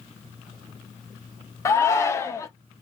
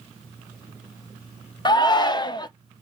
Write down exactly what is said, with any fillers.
(no speech)